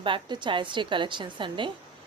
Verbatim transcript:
Back to ఛాయశ్రీ collections అండి.